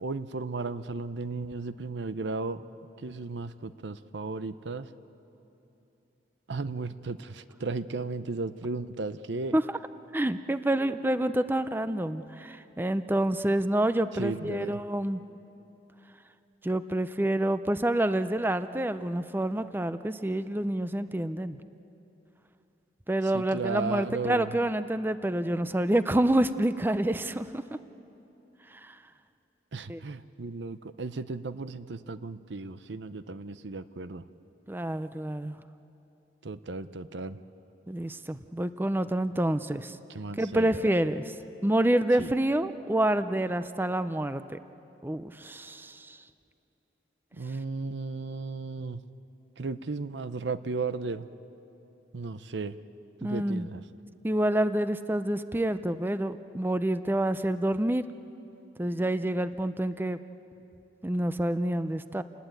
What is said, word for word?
o informar a un salón de niños de primer grado que sus mascotas favoritas han muerto tra- trágicamente. Esas preguntas que, Qué peli- pregunta tan random. Entonces, no, yo sí, dale. prefiero, yo prefiero pues hablarles del arte de alguna forma, claro que sí, los niños entienden. Pero Sí, hablar de la muerte, claro que claro. van a entender, pero yo no sabría cómo explicar eso. Sí, Muy loco. El setenta por ciento está contigo. Sí, no, yo también estoy de acuerdo. claro, claro. Total, total. Listo. Voy con otro entonces. ¿Qué más? ¿Qué Sí, prefieres? ¿Morir de sí. frío o arder hasta la muerte? Uf. Mm, creo que es más rápido arder. No sé. ¿Tú qué Mm, piensas? Igual arder estás despierto, pero morir te va a hacer dormir. Entonces ya ahí llega el punto en que no sabes ni dónde está.